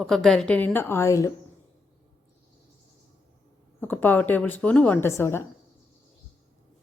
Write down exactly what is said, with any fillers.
ఒక గరిటె నిండా ఆయిల్, ఒక పావు టేబుల్ స్పూను వంట సోడా,